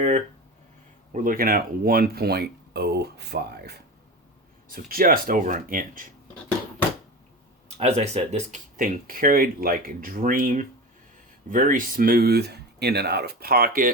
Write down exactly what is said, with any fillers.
we're looking at one point oh five. So just over an inch. As I said, this thing carried like a dream. Very smooth, in and out of pocket.